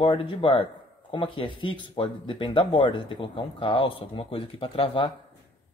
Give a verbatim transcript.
borda de barco. Como aqui é fixo, pode depender da borda, você tem que colocar um calço, alguma coisa aqui para travar